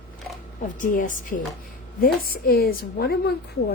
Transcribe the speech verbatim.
of D S P. This is one and one quarter